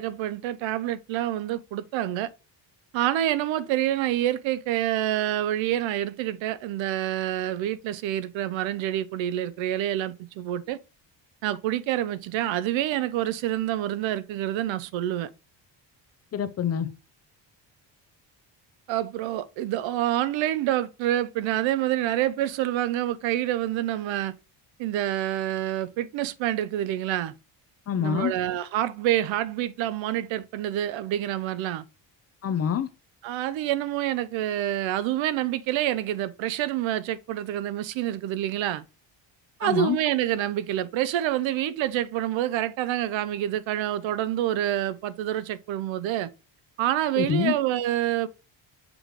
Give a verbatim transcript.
பண்ணிட்டு டேப்லெட்லாம் வந்து குடுத்தாங்க. ஆனா, என்னமோ தெரியல நான் இயற்கை க வழியே நான் எடுத்துக்கிட்டேன். இந்த வீட்ல செ இருக்கிற மரஞ்செடி கொடியில இருக்கிற இலையெல்லாம் பிச்சு போட்டு, நான் குடிக்க ஆரம்பிச்சுட்டேன். அதுவே எனக்கு ஒரு சிறந்த மருந்தா இருக்குங்கிறத நான் சொல்லுவேன். சிறப்புங்க. அப்புறம் இந்த ஆன்லைன் டாக்டரு, பின்ன அதே மாதிரி நெறைய பேர் சொல்லுவாங்க, "உங்க கையில வந்து நம்ம இந்த ஃபிட்னஸ் பேண்ட் இருக்குது இல்லைங்களா? ஆமா, நம்மளோட ஹார்ட் பே ஹார்ட் பீட்லாம் மானிட்டர் பண்ணுது." அப்படிங்கிற மாரிலாம். ஆமா. அது என்னமோ எனக்கு அதுவுமே நம்பிக்கை இல்ல. எனக்கு இந்த பிரஷர் ம செக் பண்றதுக்கு அந்த மெஷின் இருக்குது இல்லைங்களா? ஆமா. அதுவுமே எனக்கு நம்பிக்கை இல்ல. பிரஷர வந்து வீட்ல செக் பண்ணும்போது கரெக்ட்டா தாங்க காமிக்குது. கழ தொடர்ந்து ஒரு பத்து தடவ செக் பண்ணும்போது. ஆனா சரி. வெளிய வ